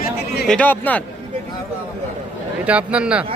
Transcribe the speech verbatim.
এটা আপনার, এটা আপনার না?